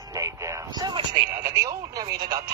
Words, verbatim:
laid down. So much later that the old narrator got